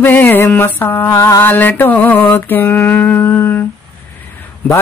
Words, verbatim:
वे मसाल टोकिंग।